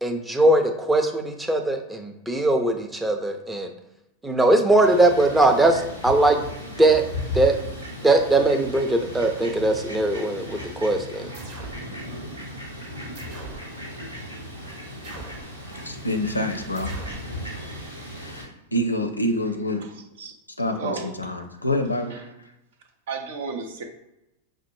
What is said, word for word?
enjoy the quest with each other and build with each other. And, you know, it's more to that, but no, that's, I like that, that, that, that made me bring it, uh, think of that scenario with, with the quest thing. Spitting facts, bro. Ego, egos will stop all the time. Go ahead, Bobby. I do want to say